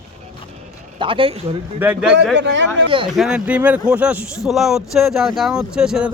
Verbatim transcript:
তাকে দেখ দেখ দেখ এখানে ডিমের খোসা তোলা হচ্ছে, যার কারণ হচ্ছে সেটা